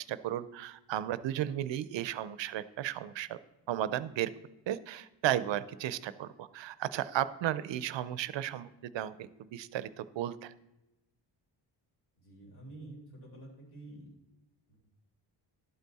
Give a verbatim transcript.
চেষ্টা করুন। আমরা দুজন মিলেই এই সমস্যার একটা সমস্যার সমাধান বের করতে চাইবো আরকি, চেষ্টা করব। আচ্ছা, আপনার এই সমস্যাটা সম্পর্কে যদি আমাকে একটু বিস্তারিত বলতেন। জি, আমি ছোটবেলা থেকেই